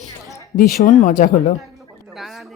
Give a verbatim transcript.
ভীষণ মজা হলো।